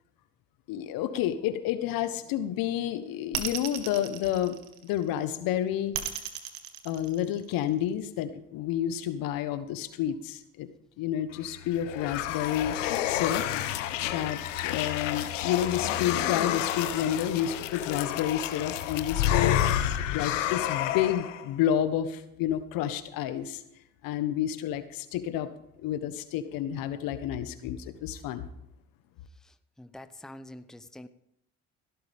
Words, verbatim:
Yeah, okay, it, it has to be, you know, the the the raspberry uh, little candies that we used to buy off the streets. It, you know, it just be of raspberry syrup that um, you know, the street guy, the street vendor used to put raspberry syrup on this whole, like this big blob of, you know, crushed ice, and we used to like stick it up with a stick and have it like an ice cream. So it was fun. That sounds interesting.